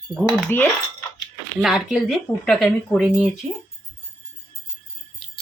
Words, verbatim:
গুড় দিয়ে নারকেল দিয়ে পুরটাকে আমি করে নিয়েছি।